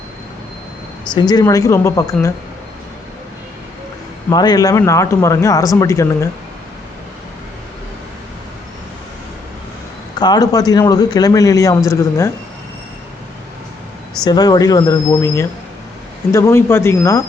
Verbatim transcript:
செஞ்சேரி மலைக்கு ரொம்ப பக்கங்க. மரம் எல்லாமே நாட்டு மரங்க, அரசம்பட்டி கண்ணுங்க. காடு பார்த்திங்கன்னா உங்களுக்கு கிழமை நிலையாக அமைஞ்சிருக்குதுங்க. செவ்வாய் வடியில் வந்துடுங்க பூமிங்க. இந்த பூமிக்கு பார்த்திங்கன்னா